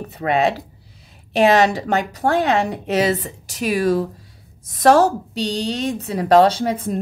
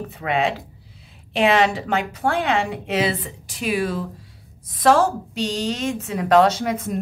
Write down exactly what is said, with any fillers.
thread, and my plan is to sew beads and embellishments